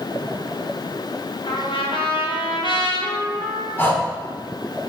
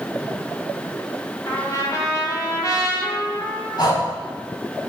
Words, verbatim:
(no speech)